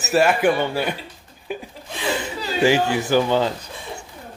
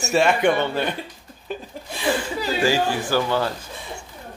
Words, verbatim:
Stack of them there. Thank you so much.